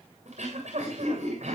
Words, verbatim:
(no speech)